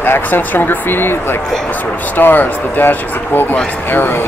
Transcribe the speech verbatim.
accents from graffiti, like the sort of stars, the dashes, the quote marks, the arrows.